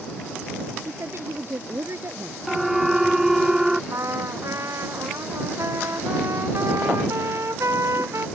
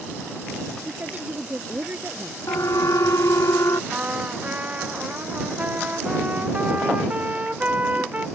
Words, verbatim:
She said that you would give orders at once.